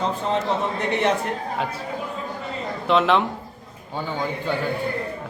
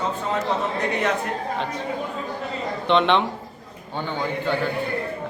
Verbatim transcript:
সব সময় প্রথম থেকেই আছে। আচ্ছা, তোমার নাম? আমার নাম অরিত্র আচার্য।